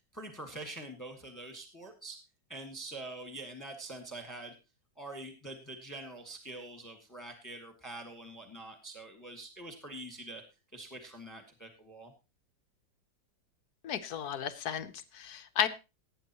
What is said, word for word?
pretty proficient in both of those sports. And so, yeah, in that sense, I had already the, the general skills of racket or paddle and whatnot. So it was it was pretty easy to, to switch from that to pickleball. Makes a lot of sense. I